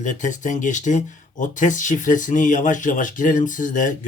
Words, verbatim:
testten geçti. O test şifresini yavaş yavaş girelim, siz de